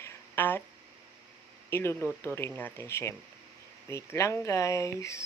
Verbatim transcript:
At iluluto rin natin syempre. Wait lang guys.